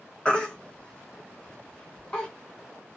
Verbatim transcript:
(no speech)